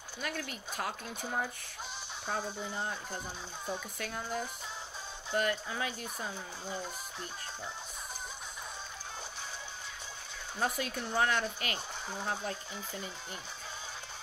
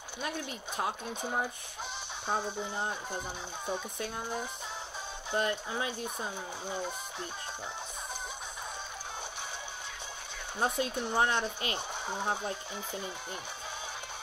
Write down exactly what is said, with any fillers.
I'm not going to be talking too much. Probably not, because I'm focusing on this. But I might do some little speech parts. And also you can run out of ink. You don't have like infinite ink.